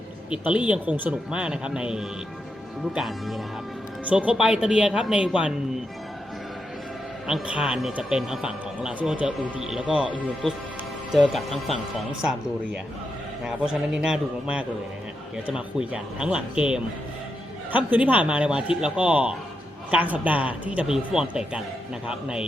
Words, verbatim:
อิตาลียังคงสนุกมากนะครับในฤดูกาลนี้นะครับโซโคปาอิตาเลียครับในวันอังคารเนี่ยจะเป็นทางฝั่งของลาซิโอเจออูดิแล้วก็ยูเวนตุสเจอกับทางฝั่งของซามโดเรียนะครับเพราะฉะนั้นนี่น่าดูมากๆเลยนะฮะเดี๋ยวจะมาคุยกันทั้งหลังเกมค่ำคืนที่ผ่านมาในวันอาทิตย์แล้วก็กลางสัปดาห์ที่จะมีฟุตบอลเตะกันนะครับใน